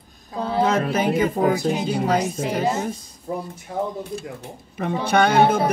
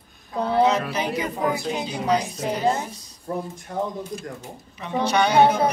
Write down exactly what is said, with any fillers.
God, thank you for changing my status from child of the devil, from child of the